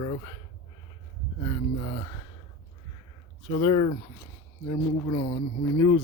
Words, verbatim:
And uh, so they're they're moving on. We knew